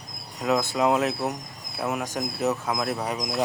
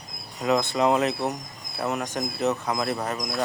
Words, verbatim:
Hello, আসসালামু আলাইকুম। কেমন আছেন প্রিয় খামারি ভাই বোনেরা?